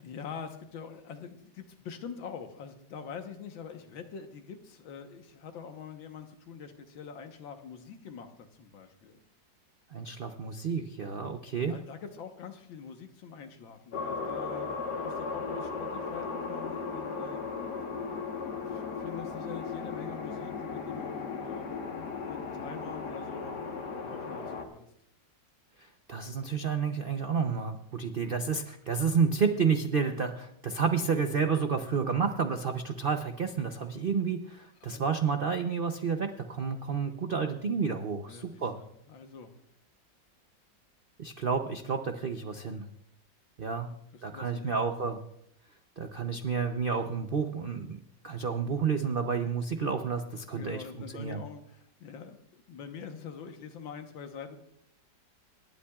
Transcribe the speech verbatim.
Ja, es gibt ja, also gibt es bestimmt auch, also da weiß ich nicht, aber ich wette, die gibt es. Ich hatte auch mal mit jemandem zu tun, der spezielle Einschlafmusik gemacht hat zum Beispiel. Einschlafmusik, ja, Ja, okay. da gibt es auch ganz viel Musik zum Einschlafen. Da ist, äh, musst dann auch über Spotify anfangen und äh, findest sicherlich jede Menge Musik, wenn du äh, einen Timer oder so laufen lassen willst. Das ist natürlich eigentlich eigentlich auch noch mal 'ne gute Idee. Das ist das ist 'n Tipp, den ich der da das habe ich sogar selber sogar früher gemacht, aber das habe ich total vergessen. Das habe ich irgendwie das war schon mal da irgendwie was wieder weg. Da kommen kommen gute alte Dinge wieder hoch. Ja, siehst du. Super. Also, Ich glaube ich glaube, da kriege ich was hin. Ja, kriegst da du kann was ich mir hin. auch äh, da kann ich mir mir auch 'n Buch hm, kann ich auch 'n Buch lesen und dabei die Musik laufen lassen. Das könnte Genau, echt das wäre bei mir funktionieren. auch, ja, bei mir ist es ja so, ich lese immer ein, zwei Seiten